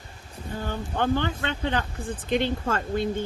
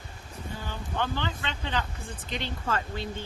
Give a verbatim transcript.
Um, I might wrap it up because it's getting quite windy.